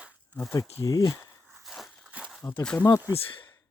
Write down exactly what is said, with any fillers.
Отакі. А така надпись